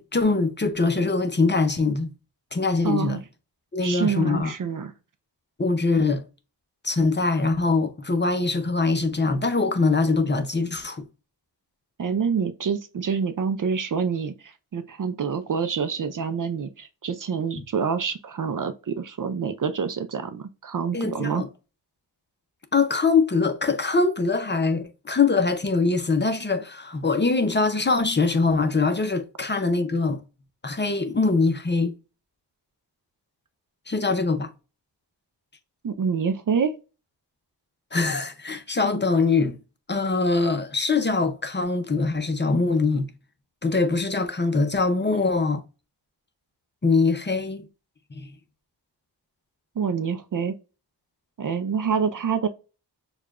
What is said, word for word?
重就哲学这个东西挺感性的，挺感兴趣的。哦，那个什是吗？么是吗？物质存在，然后主观意识、客观意识这样，但是我可能了解都比较基础。哎，那你之就是你刚刚不是说你就是看德国的哲学家？那你之前主要是看了，比如说哪个哲学家呢？康那个德吗？叫啊，康德，康康德还康德还挺有意思的，但是我因为你知道，就上学时候嘛，主要就是看的那个黑慕尼黑，是叫这个吧？尼菲？稍等你，呃，是叫康德还是叫慕尼？不对，不是叫康德，叫慕尼黑。慕尼黑？哎，那他的他的